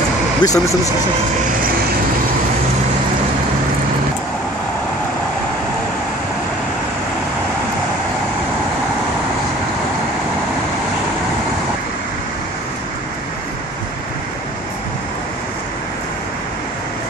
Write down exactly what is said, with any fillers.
Быстро, быстро, быстро.